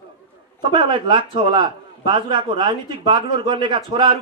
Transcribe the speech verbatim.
तपाईहरुलाई लाग्छ होला बाजुराको राजनीतिक बागडोर गर्नेका छोराहरू